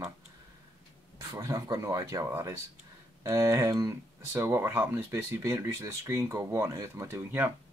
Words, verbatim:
I've got no idea what that is. Um, so what would happen is basically you'd be introduced to the screen, go what on earth am I doing here?